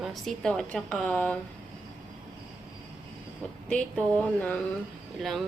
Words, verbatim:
uh, sitaw at saka potato ng ilang